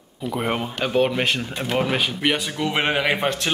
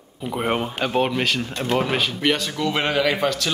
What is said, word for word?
Hun kunne høre mig. Abort mission, abort mission. Vi er så gode venner, jeg rent faktisk til